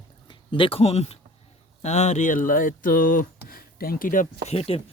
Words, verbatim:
দেখুন, আরে আল্লাহ, তো ট্যাঙ্কিটা ফেটে